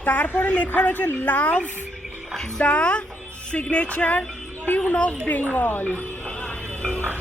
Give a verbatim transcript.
তারপরে লেখা রয়েছে love the signature tune of Bengal.